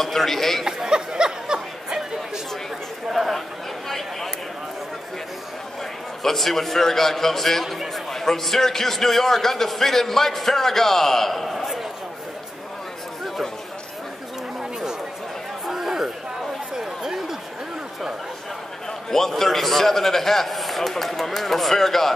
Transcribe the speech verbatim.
thirty-eight. Let's see what Farragon comes in. From Syracuse, New York, undefeated Mike Farragon. one thirty-seven and a half for Farragon.